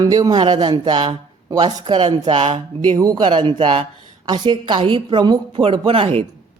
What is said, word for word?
नामदेव महाराजांचा, वासकरांचा, देहूकरांचा असे काही प्रमुख फड पण आहेत.